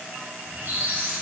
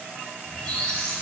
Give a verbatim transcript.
(no speech)